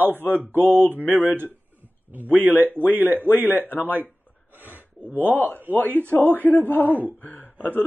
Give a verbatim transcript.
Alpha gold mirrored, wheel it, wheel it, wheel it. And I'm like, what? What are you talking about? I don't know.